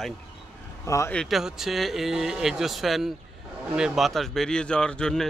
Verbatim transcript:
এটা হচ্ছে এই এক্সজস্ট ফ্যানের বাতাস বেরিয়ে যাওয়ার জন্য